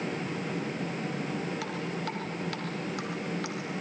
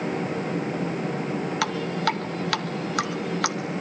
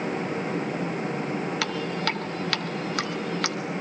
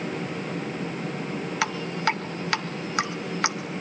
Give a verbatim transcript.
(no speech)